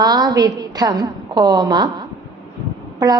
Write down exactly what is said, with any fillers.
ആവിദ്ധം comma